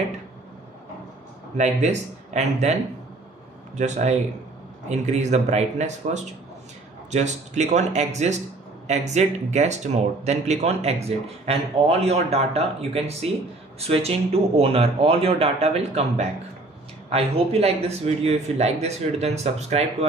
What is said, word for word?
it like this, and then just I increase the brightness first. Just click on exit exit guest mode, then click on exit, and all your data you can see switching to owner. All your data will come back. I hope you like this video. If you like this video, then subscribe to our